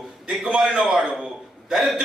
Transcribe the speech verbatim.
దిక్కుమాలిన వాడువు, దరిద్ర